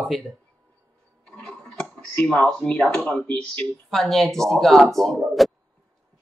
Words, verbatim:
Fede. Sì, ma ho smirato tantissimo. Fa niente, sti no, cazzi.